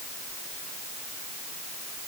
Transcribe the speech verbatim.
(no speech)